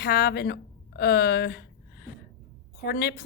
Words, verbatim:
have an uh, coordinate